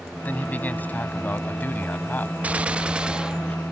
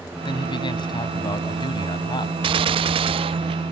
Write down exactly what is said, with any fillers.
Then he began to talk about a duty on top.